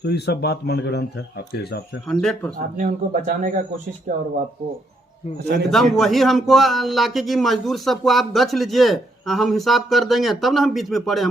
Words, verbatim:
तो ये सब बात मनगढ़ंत है आपके हिसाब से? Hundred percent. आपने उनको बचाने का कोशिश किया और वो आपको एकदम वही हमको लाके कि मजदूर सबको आप गछ लीजिए, हम हिसाब कर देंगे, तब ना हम बीच में पड़े।